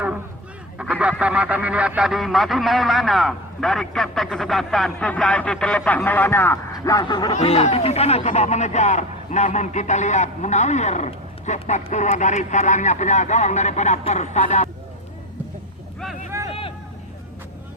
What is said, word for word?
Kerjasama kami lihat tadi masih Maulana dari kapten kesebelasan Puja F C terlepas Maulana langsung berpindah di kanan coba mengejar, namun kita lihat Munawir cepat keluar dari sarangnya punya gawang daripada Persada.